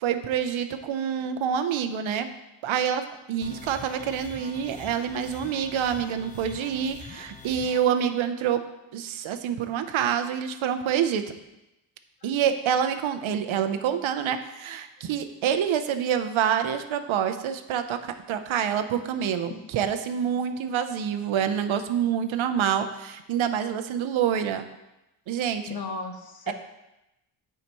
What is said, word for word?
foi pro Egito com, com um amigo, né? Aí ela, e isso que ela tava querendo ir, ela e mais uma amiga, a amiga não pôde ir, e o amigo entrou, assim, por um acaso, e eles foram pro Egito. E ela me, ele, ela me contando, né, que ele recebia várias propostas para trocar ela por camelo, que era, assim, muito invasivo, era um negócio muito normal, ainda mais ela sendo loira. Gente, Nossa. É,